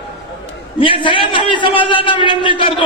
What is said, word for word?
मी सगळ्या धामी समाजांना विनंती करतो,